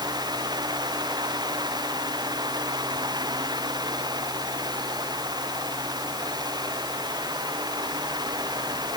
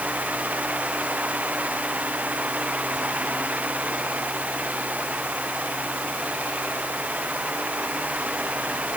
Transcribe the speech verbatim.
(no speech)